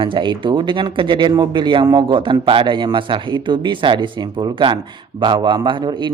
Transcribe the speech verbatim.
Semenjak itu, dengan kejadian mobil yang mogok tanpa adanya masalah itu bisa disimpulkan bahwa Mbah Nur ini